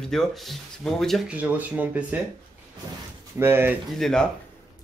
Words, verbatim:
vidéo. C'est pour vous dire que j'ai reçu mon P C. Mais il est là.